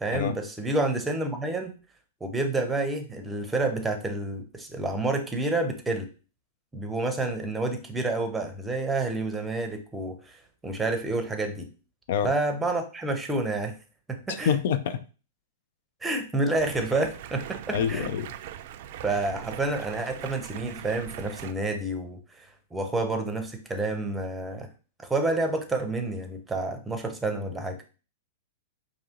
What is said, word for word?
فاهم؟ اه. بس بيجوا عند سن معين وبيبدأ بقى ايه الفرق بتاعت ال- الأعمار الكبيرة بتقل. بيبقوا مثلا النوادي الكبيرة أوي بقى زي أهلي وزمالك و... ومش عارف ايه والحاجات دي. اه. فبمعنى صح مشونا يعني. من الآخر فاهم. ايوه ايوه. فحرفيا أنا قاعد ثماني سنين فاهم في نفس النادي و... وأخويا برضه نفس الكلام. آه، أخويا بقى لعب أكتر مني يعني بتاع اتناشر سنة ولا حاجة.